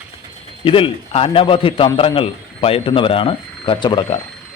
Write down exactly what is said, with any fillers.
ഇതിൽ അനവധി തന്ത്രങ്ങൾ പയറ്റുന്നവരാണ് കച്ചവടക്കാർ.